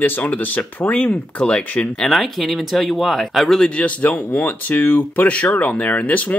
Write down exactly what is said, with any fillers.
this onto the Supreme collection, and I can't even tell you why. I really just don't want to put a shirt on there, and this won't